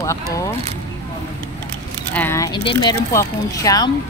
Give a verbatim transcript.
Ako. Uh, and then meron po akong shampoo.